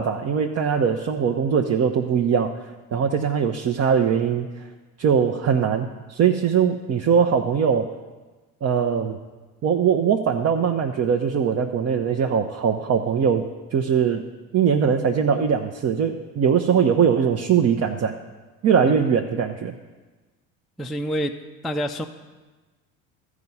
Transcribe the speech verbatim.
法，因为大家的生活工作节奏都不一样，然后再加上有时差的原因，就很难。所以其实你说好朋友，呃，我我我反倒慢慢觉得，就是我在国内的那些好好好朋友，就是一年可能才见到一两次，就有的时候也会有一种疏离感在，越来越远的感觉。那是因为大家生